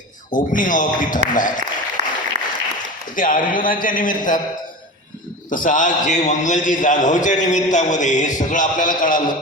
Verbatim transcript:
Opening of the thumb आहे ते अर्जुनाच्या निमित्तात. तसं आज जे मंगलजी जाधवच्या निमित्तामध्ये हे सगळं आपल्याला कळालं.